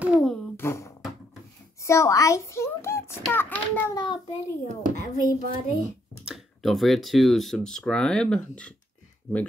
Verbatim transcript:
boom, boom. So I think it's the end of the video, everybody. Don't forget to subscribe. Make